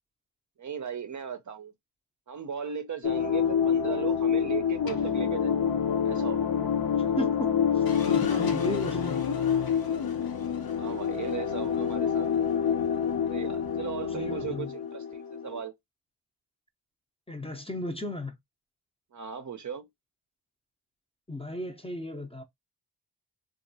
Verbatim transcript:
नहीं भाई, मैं बताऊं। हम बॉल लेकर जाएंगे, फिर पंद्रह लोग हमें लेके गोल तक लेके जाएंगे, ऐसा होगा। इतना मजबूरी कुछ नहीं। हाँ भाई, ये ऐसा होगा हमारे साथ। अरे यार चलो, और तुम सही बात पूछो है। कुछ इंटरेस्टिंग से सवाल। इंटरेस्टिंग पूछूं मैं? हाँ हाँ, पूछो। भाई अच्छा ये बताओ,